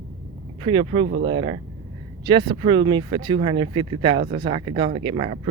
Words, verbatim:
pre-approval letter. Just approved me for two hundred fifty thousand dollars so I could go and get my approval.